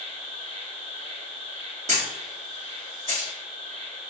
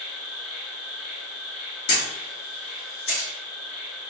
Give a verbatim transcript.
(no speech)